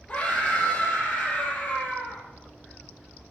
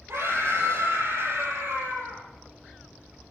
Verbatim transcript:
(no speech)